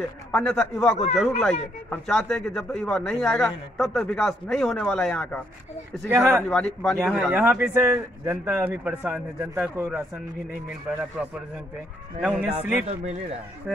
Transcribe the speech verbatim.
अन्यथा युवा को जरूर लाइए। हम चाहते हैं कि जब तक युवा नहीं आएगा तब तक विकास नहीं होने वाला है यहाँ का। इसलिए यहाँ पे से जनता अभी परेशान है, जनता को राशन भी नहीं मिल पा रहा प्रॉपर ढंग पे, ना उन्हें स्लिप तो मिल ही रहा है।